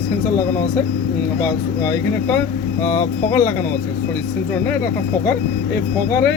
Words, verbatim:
Sensor লাগানো আছে বা এখানে একটা ফগার লাগানো আছে, সরি সেন্সর না, এটা একটা ফগার। এই ফগারে